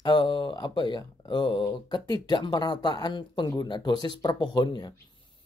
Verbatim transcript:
uh, apa ya uh, ketidakmerataan pengguna dosis per pohonnya.